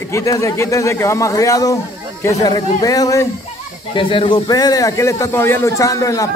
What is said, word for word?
Quítense, quítense, que va más criado, que se recupere, que se recupere. Aquel está todavía luchando en la